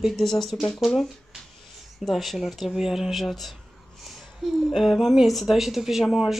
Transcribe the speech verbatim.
pic dezastru pe acolo. Da, și el ar trebui aranjat. Mm. Mami, să dai și tu pijamaua